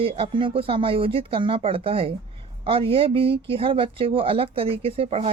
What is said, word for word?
अपने को समायोजित करना पड़ता है और यह भी कि हर बच्चे को अलग तरीके से पढ़ाया